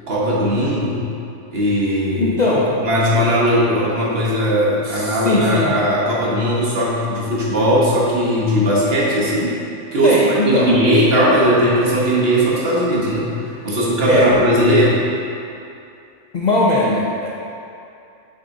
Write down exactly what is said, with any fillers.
Copa do Mundo. E Então, mais ou menos alguma coisa sim, sim. análoga à Copa do Mundo, só que de futebol, só que de basquete, assim. Que eu ouço falar Tem, em então. N B A e tal, mas eu tenho a impressão que N B A é só nos Estados Unidos, né? Como se fosse um campeonato É, brasileiro. mal menos.